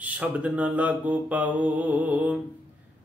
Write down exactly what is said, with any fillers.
शब्द न लागो पाओ।